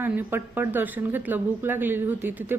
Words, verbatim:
आणि पटपट दर्शन घेतलं. भूक लागलेली होती. तिथे